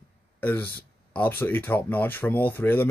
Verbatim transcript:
is absolutely top notch from all three of them.